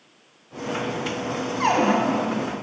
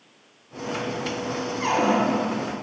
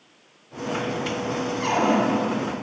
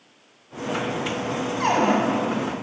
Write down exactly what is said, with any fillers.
(no speech)